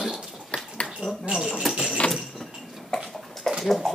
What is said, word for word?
Up now.